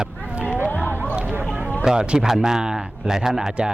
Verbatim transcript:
ก็ที่ผ่านมาหลายท่านอาจจะ